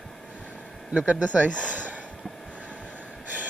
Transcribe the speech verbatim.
Look at the size.